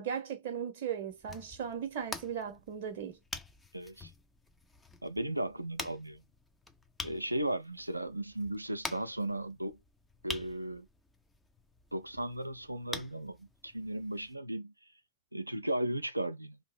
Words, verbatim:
Gerçekten unutuyor insan. Şu an bir tanesi bile aklımda değil. Evet. Ya benim de aklımda kalmıyor. Ee, şey var mesela Müslüm Gürses daha sonra do, e, doksanların sonlarında ama iki binlerin başında bir e, türkü albümü çıkardı yine.